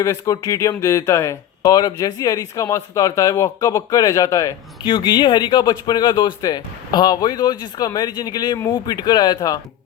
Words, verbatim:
इसको ट्रीटियम दे देता है और अब जैसे हैरी इसका मास्क उतारता है वो हक्का बक्का रह जाता है क्योंकि ये हैरी का बचपन का दोस्त है। हाँ, वही दोस्त जिसका मैरी जेन के लिए मुंह पीट कर आया था।